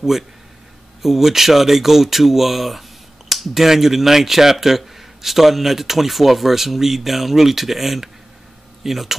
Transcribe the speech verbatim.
with which uh, they go to uh, Daniel, the ninth chapter, starting at the twenty-fourth verse, and read down really to the end. You know,